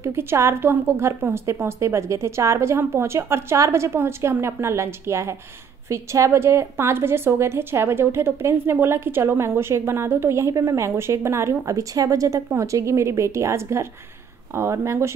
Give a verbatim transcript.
क्योंकि चार तो हमको घर पहुंचते पहुंचते बज गए थे। चार बजे हम पहुंचे और चार बजे पहुंच के हमने अपना लंच किया है। फिर छः बजे पाँच बजे सो गए थे, छः बजे उठे तो प्रिंस ने बोला कि चलो मैंगो शेक बना दो, तो यहीं पे मैं मैंगो शेक बना रही हूँ। अभी छः बजे तक पहुँचेगी मेरी बेटी आज घर और मैंगो